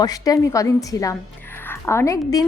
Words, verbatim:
কষ্টে আমি কদিন ছিলাম। অনেক দিন